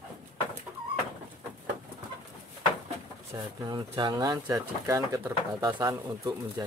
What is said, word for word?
Jangan, jangan jadikan keterbatasan untuk menjadi